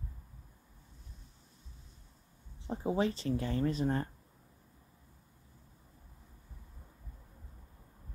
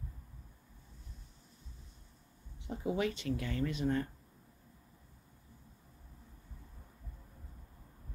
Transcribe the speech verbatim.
It's like a waiting game, isn't it?